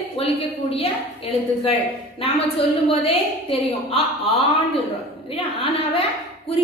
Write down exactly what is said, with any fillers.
ஒலிக்கக்கூடிய எழுத்துக்கள் நாம சொல்லும் போதே தெரியும். ஆ ஆன்னு சொல்றோம். ஆனாவை